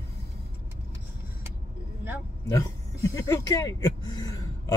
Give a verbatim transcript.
No. No? Okay.